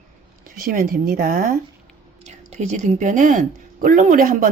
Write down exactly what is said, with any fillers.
주시면 됩니다. 돼지 등뼈는 끓는 물에 한번